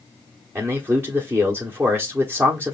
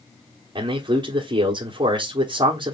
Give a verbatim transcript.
And they flew to the fields and forests with songs of